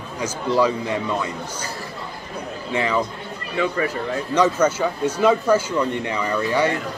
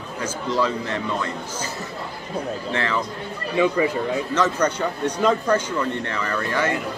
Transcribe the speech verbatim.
has blown their minds. Now, no pressure, right? No pressure. There's no pressure on you now, Harry, eh?